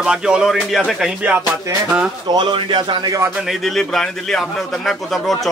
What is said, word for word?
बाकी all over India से कहीं भी आप आते हैं हाँ? तो ऑल ओवर इंडिया से आने के बाद में नई दिल्ली, पुरानी दिल्ली, आपने उतरना कुतुब रोड।